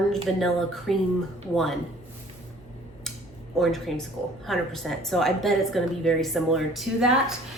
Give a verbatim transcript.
vanilla cream one. Orange creamsicle, one hundred percent. So I bet it's gonna be very similar to that.